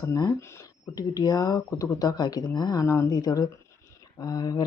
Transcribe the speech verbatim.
சொன்னேன். குட்டி குட்டியாக கொத்து கொத்தாக காய்க்குதுங்க. ஆனால் வந்து இதோட